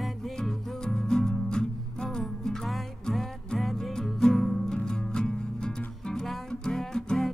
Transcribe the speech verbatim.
(no speech)